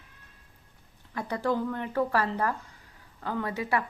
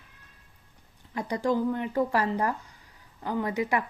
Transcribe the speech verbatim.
आता टोमॅटो कांदा मध्ये टाक